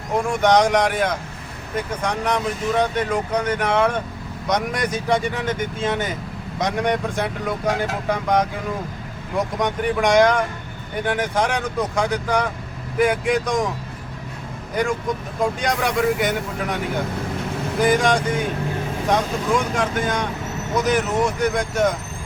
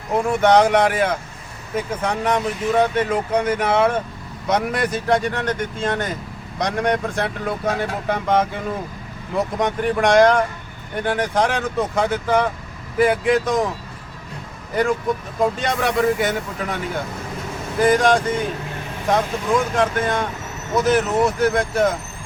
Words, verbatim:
ਉਹਨੂੰ ਦਾਗ ਲਾ ਰਿਹਾ ਤੇ ਕਿਸਾਨਾਂ ਮਜ਼ਦੂਰਾਂ ਤੇ ਲੋਕਾਂ ਦੇ ਨਾਲ ਬਾਨਵੇਂ ਸੀਟਾਂ ਜਿਨ੍ਹਾਂ ਨੇ ਦਿੱਤੀਆਂ ਨੇ ਬਾਨਵੇਂ ਪਰਸੈਂਟ ਲੋਕਾਂ ਨੇ ਵੋਟਾਂ ਪਾ ਕੇ ਉਹਨੂੰ ਮੁੱਖ ਮੰਤਰੀ ਬਣਾਇਆ। ਇਹਨਾਂ ਨੇ ਸਾਰਿਆਂ ਨੂੰ ਧੋਖਾ ਦਿੱਤਾ ਤੇ ਅੱਗੇ ਤੋਂ ਇਹਨੂੰ ਕੌਡੀਆਂ ਬਰਾਬਰ ਵੀ ਕਿਸੇ ਨੇ ਪੁੱਛਣਾ ਨਹੀਂਗਾ ਤੇ ਇਹਦਾ ਅਸੀਂ ਸਖਤ ਵਿਰੋਧ ਕਰਦੇ ਹਾਂ। ਉਹਦੇ ਰੋਸ ਦੇ ਵਿੱਚ